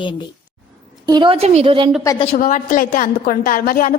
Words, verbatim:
చేయండి. ఈ రోజు మీరు రెండు పెద్ద శుభవార్తలు అయితే అందుకుంటారు. మరి